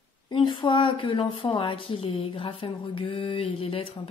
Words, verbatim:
Une fois que l'enfant a acquis les graphèmes rugueux et les lettres un peu